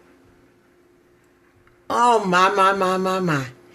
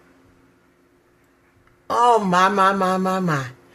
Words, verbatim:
Oh, my, my, my, my, my.